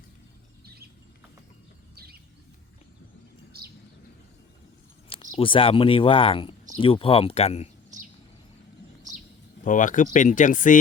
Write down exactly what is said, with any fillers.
อุตส่าห์มื้อนี้ว่างอยู่พร้อมกันเพราะว่าคือเป็นจังซี่